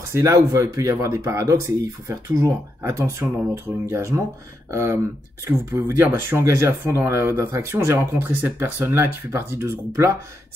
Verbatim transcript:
C'est là où il peut y avoir des paradoxes et il faut faire toujours attention dans votre engagement. Euh, parce que vous pouvez vous dire, bah, je suis engagé à fond dans l'attraction, j'ai rencontré cette personne-là qui fait partie de ce groupe-là.